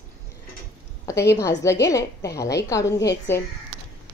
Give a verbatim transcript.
आता हे भाजलं गेलंय तर ह्यालाही काढून घ्यायचंय.